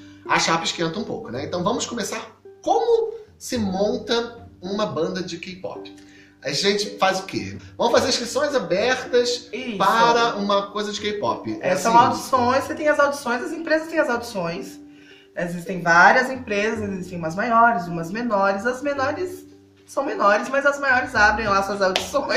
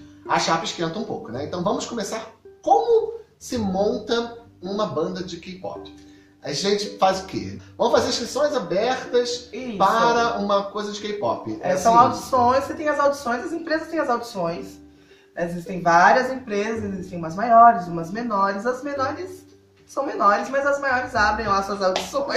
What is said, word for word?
a chapa esquenta um pouco, né? Então vamos começar. Como se monta uma banda de K-pop? A gente faz o quê? Vamos fazer inscrições abertas Isso. para uma coisa de K-pop. É, assim, são audições, você tem as audições, as empresas têm as audições. Existem várias empresas, existem umas maiores, umas menores. As menores são menores, mas as maiores abrem lá suas audições.